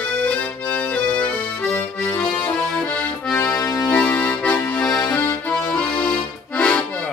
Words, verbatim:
(no speech)